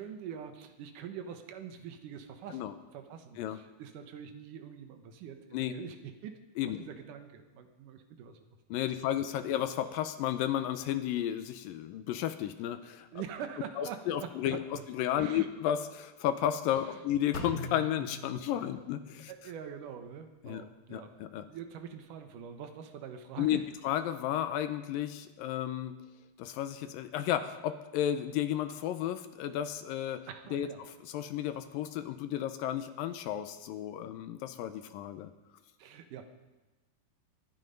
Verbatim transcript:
könnte ja, ich könnte ja was ganz Wichtiges verfassen, genau. verpassen. Ja. Ist natürlich nie irgendjemandem passiert. Nee, eben. Dieser Gedanke, man, man könnte was verpassen. Naja, die Frage ist halt eher, was verpasst man, wenn man ans Handy sich beschäftigt, ne? aus, aus, aus dem realen Leben was verpasst, da auf die Idee kommt kein Mensch anscheinend. Ne? Ja, genau. Ne? Ja, ja, ja, ja. Jetzt habe ich den Faden verloren. Was, was war deine Frage? Nee, die Frage war eigentlich, ähm, das weiß ich jetzt, ach ja, ob äh, dir jemand vorwirft, äh, dass äh, der jetzt auf Social Media was postet und du dir das gar nicht anschaust, so, ähm, das war die Frage. Ja.